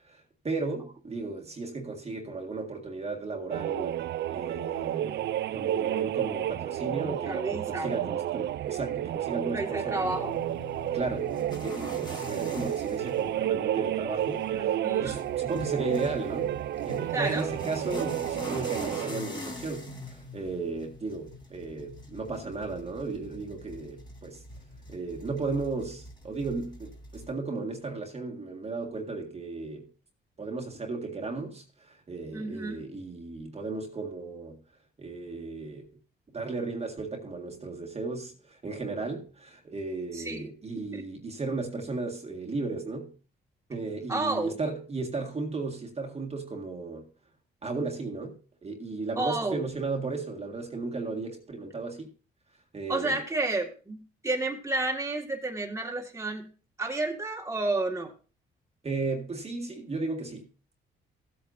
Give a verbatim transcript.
Pero, digo, si es que consigue como alguna oportunidad laboral, eh, donde le den como patrocinio, que, que consiga Realizado. algunos, pro- exacto, que consiga algunos Ahí está el sponsors, trabajo. claro, que, que, que le den como se dice, como permanente de trabajo, pues Ujú. supongo que sería ideal, ¿no? Eh, ya en Claro. ese caso, supongo que ahí sería una inversión. Eh, digo, eh, no pasa nada, ¿no? Y- Digo que, pues, eh, no podemos, o digo, estando como en esta relación, me, me he dado cuenta de que podemos hacer lo que queramos, eh, eh, Ujú. y podemos como eh, darle rienda suelta como a nuestros deseos en general, eh, Sí. y, y ser unas personas eh, libres, ¿no? Eh, y Oh, estar, y estar juntos, y estar juntos como aún así, ¿no? Y, y la verdad es que estoy oh. emocionado por eso, la verdad es que nunca lo había experimentado así. O sea Eh, que tienen planes de tener una relación abierta o no. eh, pues sí, sí, yo digo que sí.